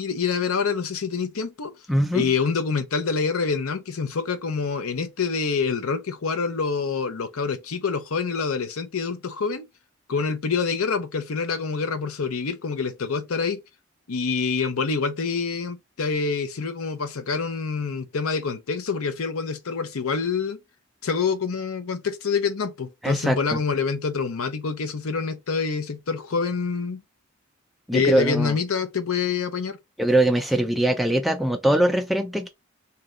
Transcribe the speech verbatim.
ir a ver ahora, no sé si tenéis tiempo, uh-huh. eh, un documental de la guerra de Vietnam que se enfoca como en este del rol que jugaron los, los cabros chicos, los jóvenes, los adolescentes y adultos jóvenes, como en el periodo de guerra, porque al final era como guerra por sobrevivir, como que les tocó estar ahí, y en bola igual te, te sirve como para sacar un tema de contexto, porque al final cuando Star Wars igual sacó como contexto de Vietnam, pues, en bola como el evento traumático que sufrieron este sector joven. Yo eh, creo de vietnamitas te puede apañar. Yo creo que me serviría caleta como todos los referentes